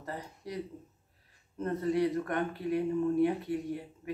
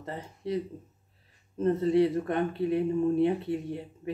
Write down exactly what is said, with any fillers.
होता है। ये नज़ले ज़ुकाम के लिए, निमोनिया के लिए